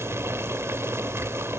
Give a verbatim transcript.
(no speech)